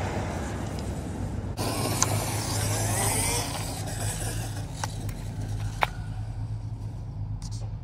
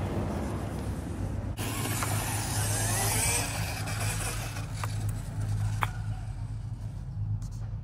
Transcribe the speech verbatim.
(no speech)